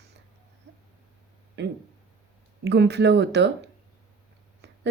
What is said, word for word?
गुंफलं होतं.